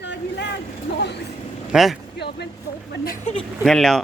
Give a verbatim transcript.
เจอทีแรกมองฮะเดี๋ยวมันตกมันได้นั่นแล้ว